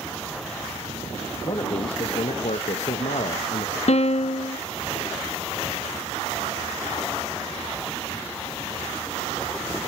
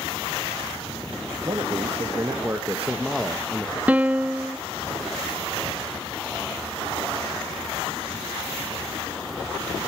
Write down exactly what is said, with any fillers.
One of these is going to work with his model.